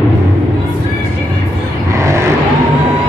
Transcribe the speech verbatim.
(no speech)